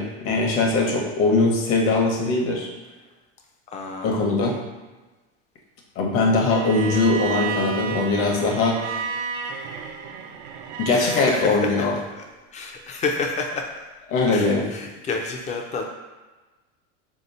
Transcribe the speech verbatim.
Eee, Şahsen çok oyun sevdalısı değildir o Aa, konuda. Ama ben daha oyuncu olan tarafım. O biraz daha gerçek hayatta oynuyor. Öyle yani. gerçek hayatta